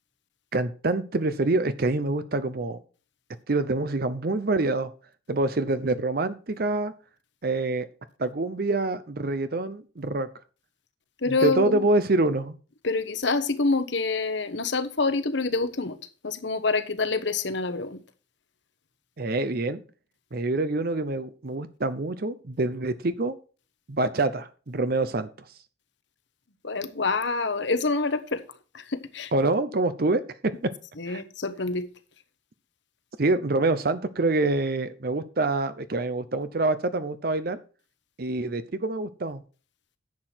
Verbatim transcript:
Cantante preferido, es que a mí me gusta como estilos de música muy variados. Te puedo decir desde romántica eh, hasta cumbia, reggaetón, rock. De todo te Pero, puedo decir uno. pero quizás así como que no sea tu favorito, pero que te guste mucho. Así como para quitarle presión a la pregunta. Eh, bien. Eh, Yo creo que uno que me, me gusta mucho desde chico, bachata, Romeo Santos. Pues, wow, eso no me lo espero. ¿O no? ¿Cómo estuve? Sí, sorprendiste. Sí, Romeo Santos creo que me gusta, es que a mí me gusta mucho la bachata, me gusta bailar y de chico me ha gustado.